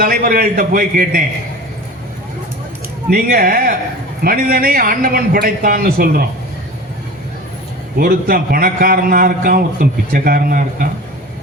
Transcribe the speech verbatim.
தலைவர்கள்ட்ட போய் கேட்டேன், நீங்க மனிதனை ஆண்டவன் படைத்தான்னு சொல்றோம், ஒருத்தன் பணக்காரனா இருக்கான், ஒருத்தன் பிச்சைக்காரனா இருக்கான்,